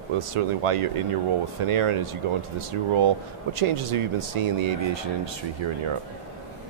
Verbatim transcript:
Well, certainly why you're in your role with Finnair and as you go into this new role, what changes have you been seeing in the aviation industry here in Europe?